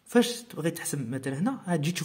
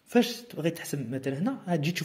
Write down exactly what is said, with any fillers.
فاش تبغي تحسب مثلا هنا غتجي